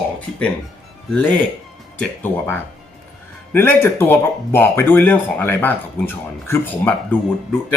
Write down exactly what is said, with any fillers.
ของที่เป็นเลขเจ็ดตัวบ้างในเลขเจ็ดตัวบอกไปด้วยเรื่องของอะไรบ้างกับคุณชอนคือผมแบบดูดู